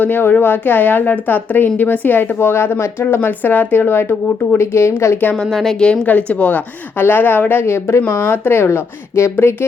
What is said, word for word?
തോന്നിയാൽ ഒഴിവാക്കി അയാളുടെ അടുത്ത് അത്ര ഇൻറ്റിമസി ആയിട്ട് പോകാതെ മറ്റുള്ള മത്സരാർത്ഥികളുമായിട്ട് കൂട്ടുകൂടി ഗെയിം കളിക്കാമെന്നാണ് ഗെയിം കളിച്ച് പോകാം. അല്ലാതെ അവിടെ ഗബ്രി മാത്രമേ ഉള്ളൂ. ഗബ്രിക്ക്